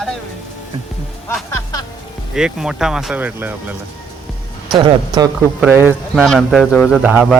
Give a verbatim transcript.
एक मोठा मासा भेटला आपल्याला. तर खूप प्रयत्नानंतर जवळजवळ दहा बारा